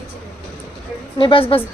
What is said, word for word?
नहीं बस बस